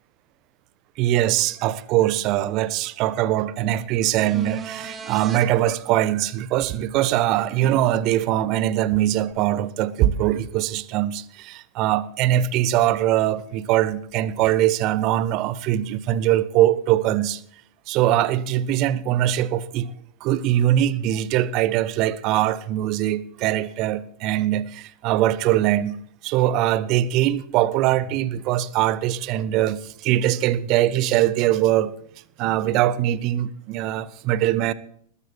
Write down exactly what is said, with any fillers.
Yes, of course. Uh, let's talk about N F Ts and uh, metaverse coins because because uh, you know they form another major part of the crypto ecosystems. Uh, N F Ts are uh, we call can call this uh, non fungible co- tokens. So uh, it represents ownership of eco- unique digital items like art, music, character, and uh, virtual land. So uh, they gained popularity because artists and uh, creators can directly sell their work uh, without needing uh, middlemen